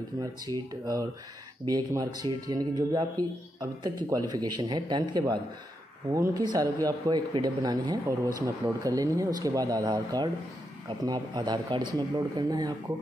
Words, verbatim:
की मार्कशीट और बीए की मार्कशीट, यानी कि जो भी आपकी अब तक की क्वालिफ़िकेशन है टेंथ के बाद, वो उनकी सारों की आपको एक पीडीएफ बनानी है और वो इसमें अपलोड कर लेनी है। उसके बाद आधार कार्ड, अपना आधार कार्ड इसमें अपलोड करना है आपको।